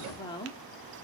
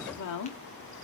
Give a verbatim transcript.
Well,